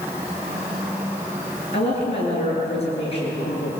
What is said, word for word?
I left my letter of resignation